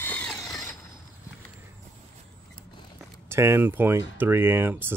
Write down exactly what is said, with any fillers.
ten point three amps.